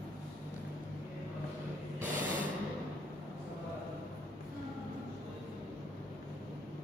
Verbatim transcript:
(no speech)